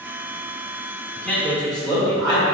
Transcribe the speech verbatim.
You can't go too slowly, I though.